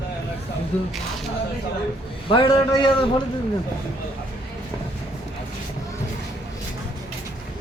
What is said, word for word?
Biodata বলে দিন।